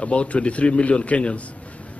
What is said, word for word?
about twenty-three million Kenyans